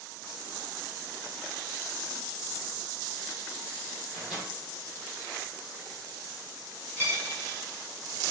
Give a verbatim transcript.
(no speech)